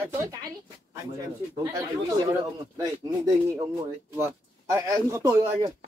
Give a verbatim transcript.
Tới cái đi. Anh xem xin. Em xin ông đây, mình đề nghị ông ngồi đấy. Vâng. Anh có tôi không anh ơi?